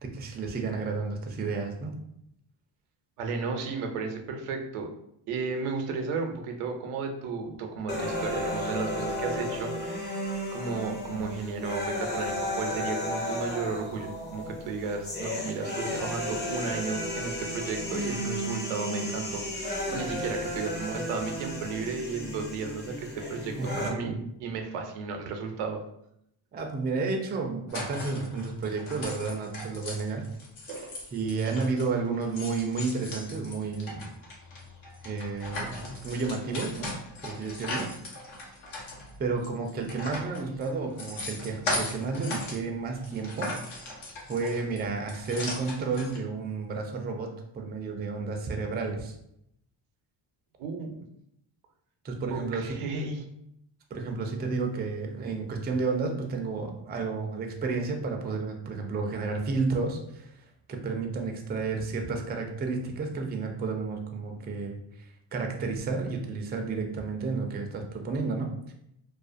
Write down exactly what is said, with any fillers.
de que sí le sigan agradando estas ideas, ¿no? Vale, no, sí, me parece perfecto. Eh, me gustaría saber un poquito como de tu, tu- como de tu historia, digamos, de las cosas que has hecho como, como ingeniero mecatrónico. ¿Cuál sería como tu mayor orgullo? Como que tú digas, no, mira, estuve trabajando un año en este proyecto y el resultado me encantó. O ni siquiera que tú digas, como estaba mi tiempo libre y en dos días lo saqué este proyecto para mí y me fascinó el resultado. Ah, pues mira, he hecho bastantes, bastantes proyectos, la verdad no te lo voy a negar. Y han habido algunos muy, muy interesantes, muy, eh, muy llamativos, ¿no? Por así decirlo. Pero como que el que más me ha gustado, o como que el que, el que más le dediqué más tiempo, fue, mira, hacer el control de un brazo robot por medio de ondas cerebrales. Uh, Entonces, por ejemplo, ok. si, por ejemplo, si te digo que en cuestión de ondas, pues tengo algo de experiencia para poder, por ejemplo, generar filtros que permitan extraer ciertas características que al final podemos como que caracterizar y utilizar directamente en lo que estás proponiendo, ¿no?